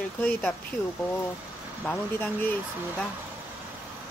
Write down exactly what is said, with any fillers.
거의 다 피우고 마무리 단계에 있습니다.